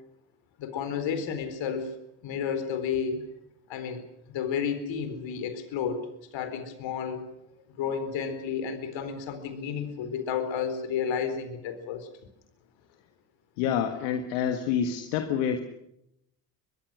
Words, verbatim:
The conversation itself mirrors the way, I mean, the very theme we explored, starting small, growing gently, and becoming something meaningful without us realizing it at first. Yeah, and as we step away